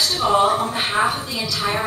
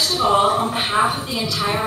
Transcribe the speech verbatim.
First of all, on behalf of the entire